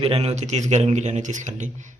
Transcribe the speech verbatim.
बिर्याणी होती तीच गरम केली आणि तीच खाल्ली.